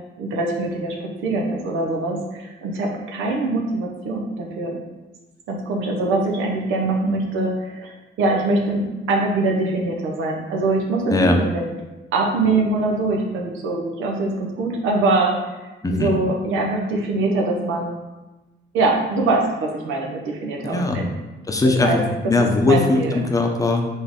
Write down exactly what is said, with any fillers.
dreißig-minütiger Spaziergang ist oder so was und ich habe keine Motivation dafür. Das ist ganz komisch. Also, was ich eigentlich gern machen möchte ja, ich möchte einfach wieder definierter sein. Also, ich muss jetzt nicht Ja. unbedingt abnehmen oder so. Ich finde so, wie ich aussehe, ist ganz gut, aber Mhm. so, ja, einfach definierter, dass man ja, du weißt, was ich meine mit definierter aussehen. Ja, dass du dich Das einfach heißt, das mehr ist mein wohlfühlst im Ziel. Körper.